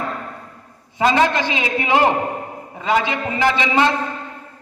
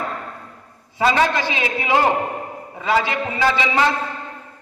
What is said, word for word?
सांगा कसे येतील हो राजे पुन्हा जन्मास.